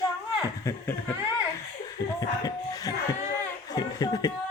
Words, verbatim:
จังอ่ะ